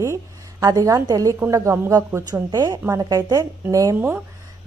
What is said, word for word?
అది కానీ తెలియకుండా గమ్ముగా కూర్చుంటే మనకైతే నేమ్